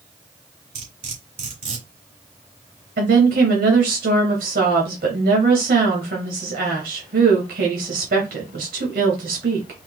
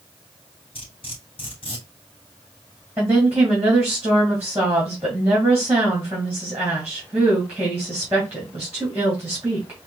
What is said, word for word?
And then came another storm of sobs, but never a sound from Missus Ashe, who, Katy suspected, was too ill to speak.